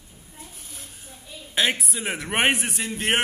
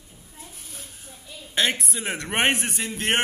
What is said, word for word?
Excellent. Rises in the air.